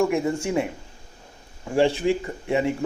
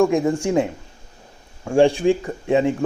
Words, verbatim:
agency ने वैश्विक यानी